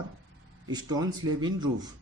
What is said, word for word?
stone slab in roof.